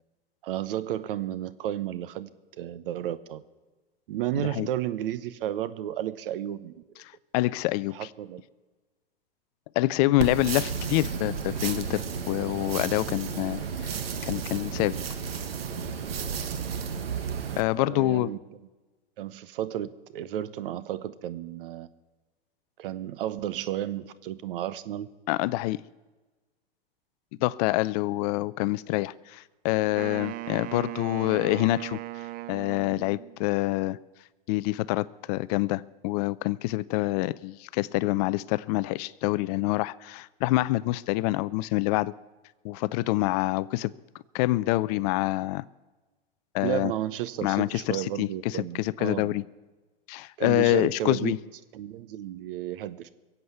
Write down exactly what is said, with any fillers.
أنا أتذكر كان من القايمة اللي خدت دوري أبطال. بما ده إننا في حقيقي. الدوري الإنجليزي فبرضه أليكس أيوب أليكس أيوب حصل. أليكس أيوب من اللعيبة اللي لفت كتير في, في, في إنجلترا و- وأداؤه كان كان كان ثابت. آه برضو يعني كان في فترة إيفرتون أعتقد كان كان أفضل شوية من فترته مع أرسنال. آه ده حقيقي، ضغط أقل و- وكان مستريح. آه آه، برضو هيناتشو، آه لعيب آه ليه ليه فترات جامدة و- وكان كسب الت- الكاس تقريبا مع ليستر، ما لحقش الدوري لأن هو راح راح مع أحمد موسى تقريبا أو الموسم اللي بعده. وفترته مع وكسب كام دوري مع لعب مع آه مانشستر مع سيتي مانشستر شوية سيتي، برضه كسب كان كسب كذا اه دوري. كان آه بيشارك كبديل شكوزبي بس كان بينزل يهدف.